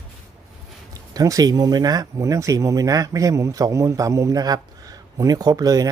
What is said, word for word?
ทั้งสี่มุมเลยนะหมุนทั้งสี่มุมเลยนะไม่ใช่หมุนสองมุมสามมุมนะครับหมุนให้ครบเลยนะ